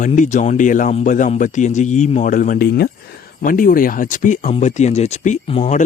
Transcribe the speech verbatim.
வண்டி ஜாண்டியெல்லாம் ஐம்பது ஐம்பத்தி அஞ்சு இ மாடல் வண்டிங்க. வண்டியுடைய ஹெச்பி ஐம்பத்தி அஞ்சு ஹெச்பி, மாடல்